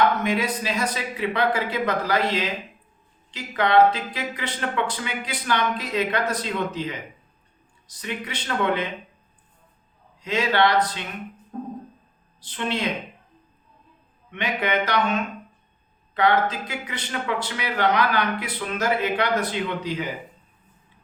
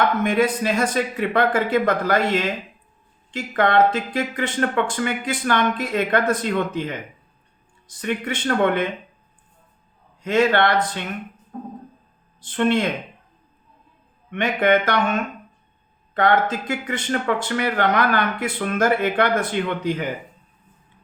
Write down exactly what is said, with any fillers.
आप मेरे स्नेह से कृपा करके बतलाइए कि कार्तिक के कृष्ण पक्ष में किस नाम की एकादशी होती है। श्री कृष्ण बोले, हे राज सिंह, सुनिए, मैं कहता हूँ, कार्तिक के कृष्ण पक्ष में रमा नाम की सुंदर एकादशी होती है।